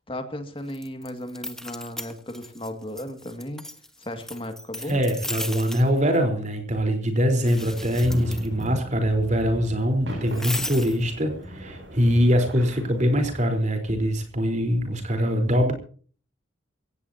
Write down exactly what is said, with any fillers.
Tava pensando em ir mais ou menos na, na época do final do ano também. Você acha que é uma época boa? É, final do ano é o verão, né? Então, ali de dezembro até início de março, cara, é o verãozão, tem muito turista e as coisas ficam bem mais caras, né? Aqui eles põem, os caras dobram